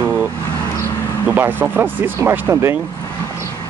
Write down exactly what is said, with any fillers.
do, do bairro São Francisco, mas também